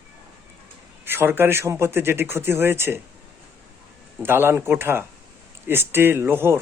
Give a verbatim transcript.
সরকারি সম্পত্তি যেটি ক্ষতি হয়েছে, দালান কোঠা, স্টিল, লোহর